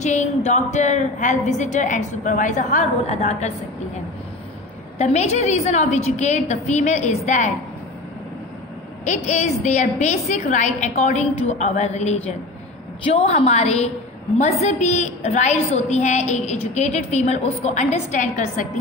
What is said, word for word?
Teaching, doctor, health visitor and supervisor her role अदा कर सकती है। The major reason of educate the female is that it is there basic right according to our religion. जो हमारे मजहबी rights होती हैं, एक एजुकेटेड फीमेल उसको अंडरस्टैंड कर सकती है।